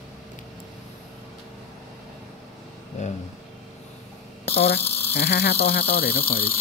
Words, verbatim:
to đấy, ha ha ha to ha to để nó khỏi